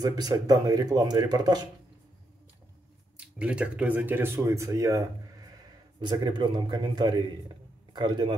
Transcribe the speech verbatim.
записать данный рекламный репортаж. Для тех, кто заинтересуется, я в закрепленном комментарии координаты